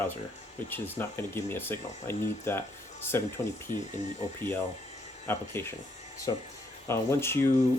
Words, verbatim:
browser, which is not going to give me a signal. I need that seven twenty p in the O P L application. So uh, once you